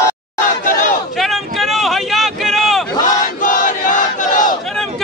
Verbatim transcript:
शर्म करो, हया करो।